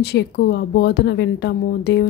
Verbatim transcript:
నుంచి ఎక్కువ బోధన వింటాము, దేవుని